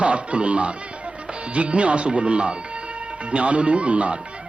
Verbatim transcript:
శాస్త్రులున్నారు, జిజ్ఞాసువులున్నారు, జ్ఞానులు ఉన్నారు.